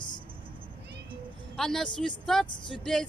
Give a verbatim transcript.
And as we start today's